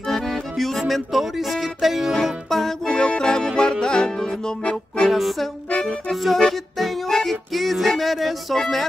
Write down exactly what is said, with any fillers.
E os mentores que tenho no pago eu trago guardados no meu coração. Se hoje tenho o que quis e mereço aos